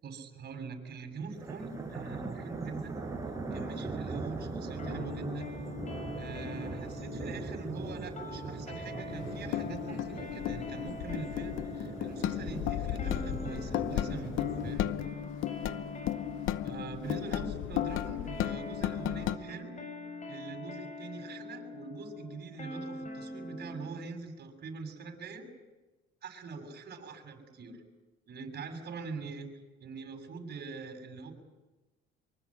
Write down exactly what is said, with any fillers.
بُص، هاقول لك Game of Thrones آآ حلو جدًا، كان ماشي في الأول شخصياته حلوة جدًا، آآ حسّيت في الآخر اللي هو لأ، مش أحسن حاجة، كان فيها حاجات أحسن من كده، يعني كان ممكن الفيلم المسلسل يتقفل قفلة كويسة أحسن من كده، فاهم؟ آآ بالنسبة لHouse of Dragon الجزء الأولاني حلو، الجزء التاني أحلى، والجزء الجديد اللي بدأوا في التصوير بتاعه اللي هو هينزل تقريبًا السنة الجاية، أحلى وأحلى وأحلى بكتير، لإن أنت عارف طبعًا إن إن المفروض اللي هو